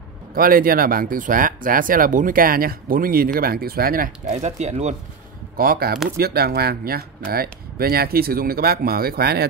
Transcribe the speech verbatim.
Các bác lên trên là bảng tự xóa, giá sẽ là bốn mươi k nhá, bốn mươi nghìn cho cái bảng tự xóa như này. Đấy, rất tiện luôn. Có cả bút biếc đàng hoàng nhá. Đấy, về nhà khi sử dụng thì các bác mở cái khóa này